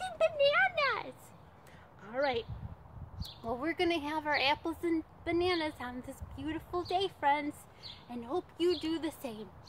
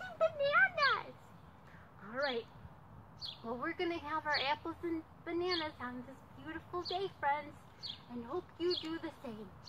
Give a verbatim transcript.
bananas. All right. Well, we're going to have our apples and bananas on this beautiful day, friends, and hope you do the same.